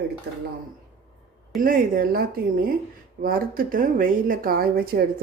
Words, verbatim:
எடுத்துடலாம். இல்லை இது எல்லாத்தையுமே வறுத்துட்டு வெயிலில் காய வச்சு எடுத்து